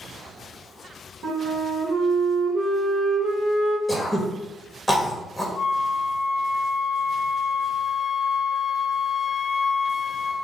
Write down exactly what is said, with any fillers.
(no speech)